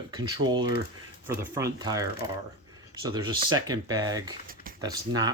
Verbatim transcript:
controller for the front tire are. So there's a second bag that's not